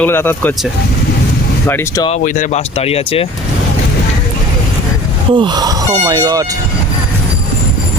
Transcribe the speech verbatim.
ওগুলো যাতায়াত করছে, গাড়ি স্টপ, ওই ধারে বাস দাঁড়িয়ে আছে। ও মাই গড।